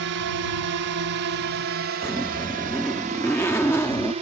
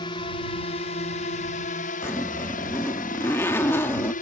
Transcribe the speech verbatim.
(no speech)